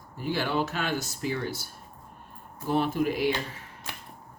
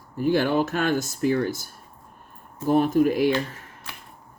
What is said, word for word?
You got all kinds of spirits going through the air.